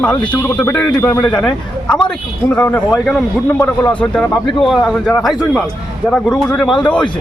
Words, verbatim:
মাল ডিস্ট্রিবিউট করতে ভেটেরিনারি ডিপার্টমেন্টে জানে আমার কোন কারণে হয়, কেন গুড মেম্বার সকল আছেন, যারা পাবলিকও আছেন, যারা খাইছেন মাল, যারা গরু গরুরে মাল দেওয়া হয়েছে